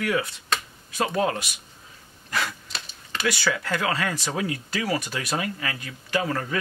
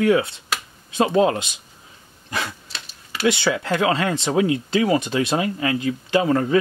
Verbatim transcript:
the earth. It's not wireless. This strap, have it on hand so when you do want to do something and you don't want to risk